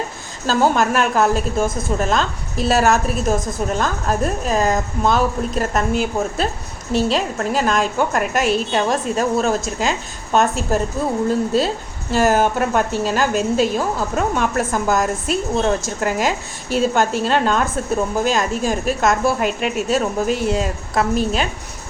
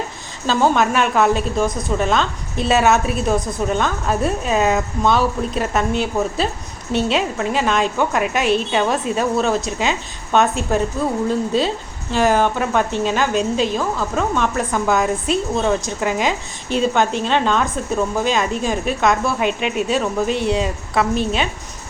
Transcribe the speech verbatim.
நம்ம மறுநாள் காலைக்கு தோசை சுடலாம், இல்லை ராத்திரிக்கு தோசை சுடலாம். அது மாவு புளிக்கிற தன்மையை பொறுத்து நீங்கள் இது பண்ணுங்கள். நான் இப்போது கரெக்டாக எயிட் ஹவர்ஸ் இதை ஊற வச்சுருக்கேன். பாசிப்பருப்பு, உளுந்து, அப்புறம் பார்த்திங்கன்னா வெந்தயம், அப்புறம் மாப்பிளை சம்பா அரிசி ஊற வச்சுருக்குறேங்க. இது பார்த்திங்கன்னா நார் சத்து ரொம்பவே அதிகம் இருக்குது, கார்போஹைட்ரேட் இது ரொம்பவே கம்மிங்க.